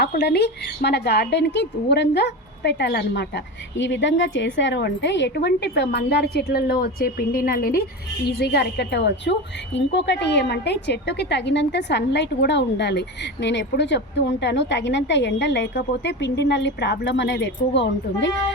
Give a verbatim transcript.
ఆకులని మన గార్డెన్కి దూరంగా పెట్టాలన్నమాట. ఈ విధంగా చేశారు అంటే ఎటువంటి మందార చెట్లలో వచ్చే పిండి నల్లిని ఈజీగా అరికట్టవచ్చు. ఇంకొకటి ఏమంటే చెట్టుకి తగినంత సన్లైట్ కూడా ఉండాలి. నేను ఎప్పుడు చెప్తూ ఉంటాను, తగినంత ఎండ లేకపోతే పిండి నల్లి ప్రాబ్లం అనేది ఎక్కువగా ఉంటుంది.